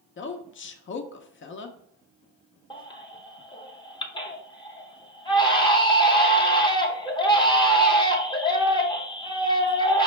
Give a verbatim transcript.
Don't choke a fella.